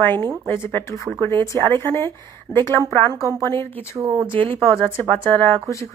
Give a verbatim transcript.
পাইনি, এই যে পেট্রোল ফুল করে নিয়েছি। আর এখানে দেখলাম প্রাণ কোম্পানির কিছু জেলি পাওয়া যাচ্ছে, বাচ্চারা খুশি